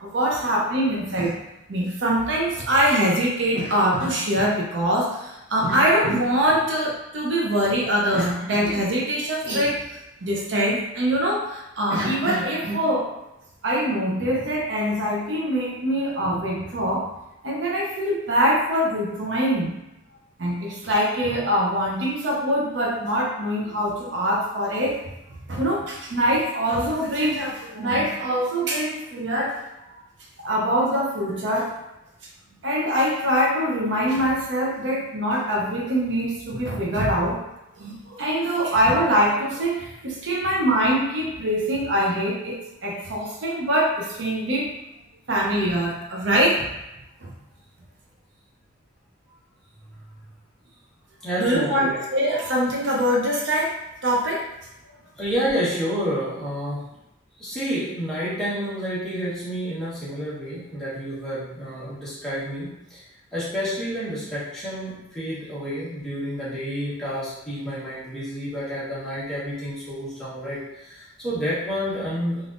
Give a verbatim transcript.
what's happening inside me. Sometimes I hesitate uh, to share because uh, I don't want to, to be worry others. That hesitation felt distant, and you know, uh, even if uh, I notice that anxiety make me uh, withdraw, and then I feel bad for withdrawing. And it's like a, uh, wanting support but not knowing how to ask for it. You know, nights also bring nights also bring fear about the future, and I try to remind myself that not everything needs to be figured out. And uh, I would like to say, still my mind keep racing ahead. It's exhausting but strangely familiar, right? Do you want to Absolutely. say something about this type topic? Uh, yeah, yeah, sure. Uh, see, nighttime anxiety hits me in a similar way that you have uh, described me, especially when distraction fade away during the day. Tasks keep my mind busy, but at the night everything slows down, right? So that one